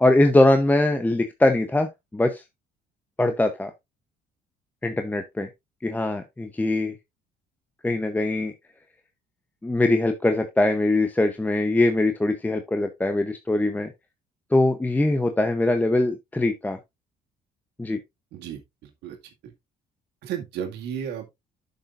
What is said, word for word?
और इस दौरान मैं लिखता नहीं था, बस पढ़ता था इंटरनेट पे कि हाँ, ये कहीं न कहीं मेरी हेल्प कर सकता है मेरी रिसर्च में, ये मेरी थोड़ी-सी हेल्प कर सकता है मेरी स्टोरी में। तो ये होता है मेरा लेवल थ्री का। जी। जी, बिल्कुल अच्छी तरीके अच्छा जब ये आप